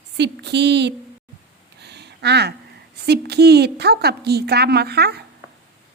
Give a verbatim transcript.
สิบขีดอ่ะสิบขีดเท่ากับกี่กรัมอะคะ